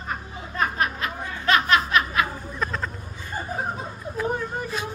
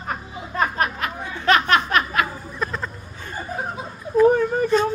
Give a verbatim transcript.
Ui,